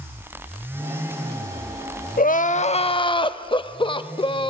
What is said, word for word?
Oh!